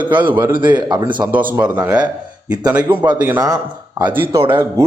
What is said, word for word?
அது வருது அப்படின்னு சந்தோஷமாக இருந்தாங்க. இத்தனைக்கும் பார்த்தீங்கன்னா அஜித்தோட